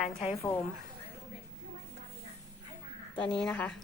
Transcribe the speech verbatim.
การใช้โฟมตัวนี้นะคะ